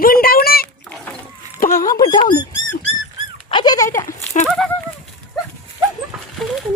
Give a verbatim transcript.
ഉണ്ടാവണേ പാമ്പ് ഉണ്ടാവുന്നു. അതെ അതെ